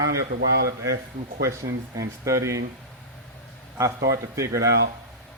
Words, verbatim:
Finally, after a while, after asking some questions and studying, I started to figure it out